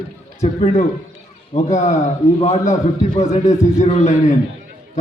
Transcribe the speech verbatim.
చెప్పిండు ఒక ఈ వార్డులో ఫిఫ్టీ పర్సెంటేజ్ సీసీ రోడ్లు అయినాయని.